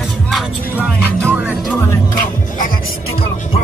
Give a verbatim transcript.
Lying, don't let, don't let go. I got a stick on the